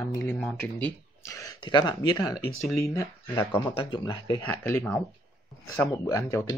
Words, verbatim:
millimol trên lít. Thì các bạn biết là insulin á, là có một tác dụng là gây hạ cái lên máu. Sau một bữa ăn giàu tinh